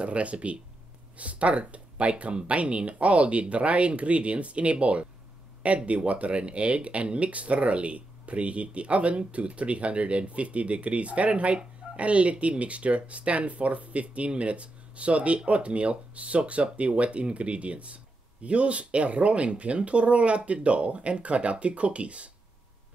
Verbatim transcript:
recipe. Start by combining all the dry ingredients in a bowl. Add the water and egg and mix thoroughly. Preheat the oven to three hundred fifty degrees Fahrenheit and let the mixture stand for fifteen minutes so the oatmeal soaks up the wet ingredients. Use a rolling pin to roll out the dough and cut out the cookies.